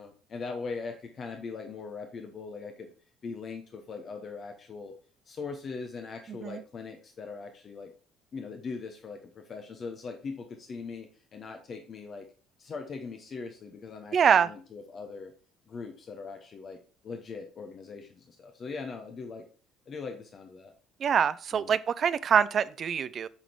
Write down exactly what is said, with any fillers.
and that way I could kind of be like more reputable. Like I could be linked with like other actual sources and actual Mm-hmm. like clinics that are actually like you know that do this for like a profession. So it's like people could see me and not take me like start taking me seriously because I'm actually Yeah. linked with other groups that are actually like legit organizations and stuff. So yeah, no, I do like I do like the sound of that. Yeah. So, Mm. like, what kind of content do you do?